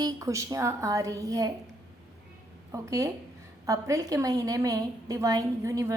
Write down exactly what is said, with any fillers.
खुशियाँ आ रही है। ओके, अप्रैल के महीने में डिवाइन यूनिवर्स